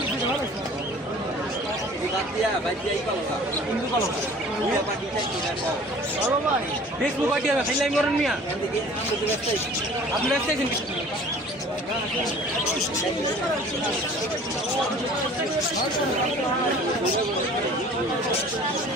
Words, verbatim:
Facebook party হবে খাইলে আমি করেন মিয়া আপনি আসতেছেন